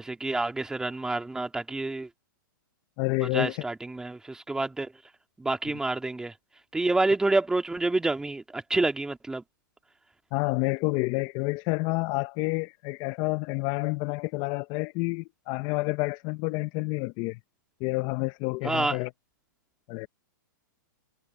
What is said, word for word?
जैसे कि आगे से रन मारना ताकि अरे हो जाए वैसे स्टार्टिंग में, फिर उसके बाद बाकी मार देंगे। तो ये वाली थोड़ी अप्रोच मुझे भी जमी, अच्छी लगी मतलब। हाँ मेरे को भी लाइक रोहित शर्मा आके एक ऐसा एनवायरनमेंट बना के चला जाता है कि आने वाले बैट्समैन को टेंशन नहीं होती है कि अब हमें स्लो खेलना हाँ, पड़ेगा।